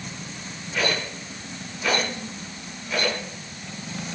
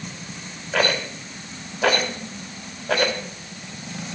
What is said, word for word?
(no speech)